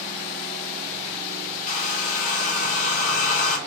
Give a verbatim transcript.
(no speech)